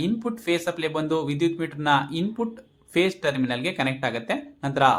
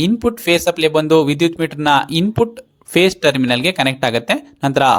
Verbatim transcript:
Input face apply ಬಂದು ವಿದ್ಯುತ್ ಮೀಟರ್ನ input face ಟರ್ಮಿನಲ್ಗೆ ಕನೆಕ್ಟ್ ಆಗುತ್ತೆ. ನಂತರ